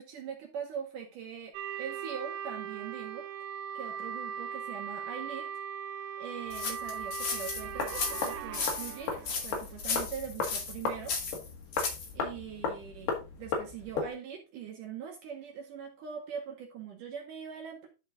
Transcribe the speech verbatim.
El chisme que pasó fue que el C E O también dijo que otro grupo que se llama iLead eh, les había copiado todo el proceso porque New Jeans pues, supuestamente les buscó primero y después siguió iLead y decían no, es que iLead es una copia porque como yo ya me iba de la empresa,